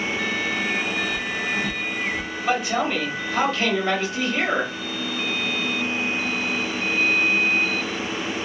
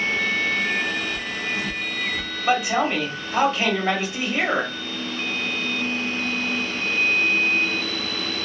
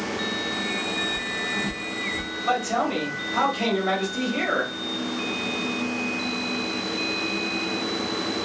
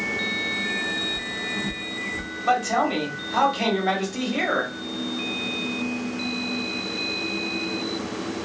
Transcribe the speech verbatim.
But tell me, how came your majesty here?